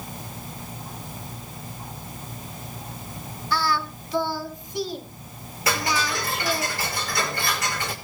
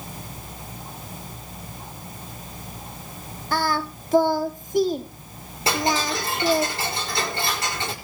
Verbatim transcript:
A fossil.